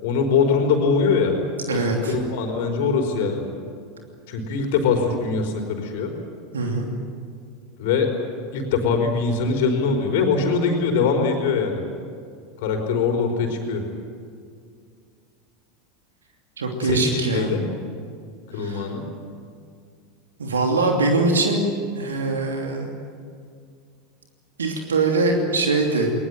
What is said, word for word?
Onu Bodrum'da boğuyor ya. Evet. Kırılma anı bence orası yani. Çünkü ilk defa suç dünyasına karışıyor. Hı hı. Ve ilk defa bir, bir insanın canını alıyor. Ve hoşuna da gidiyor. Devam da ediyor yani. Karakteri orada ortaya çıkıyor. Çok Senin değişik için ya. neydi? Kırılma anı. Valla benim için eee, ilk böyle şeydi.